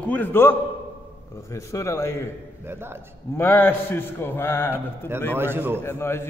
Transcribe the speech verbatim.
Cures do professor Alair. Verdade. Márcio Escovado. Tudo é bem, nós Márcio? De novo. É nós de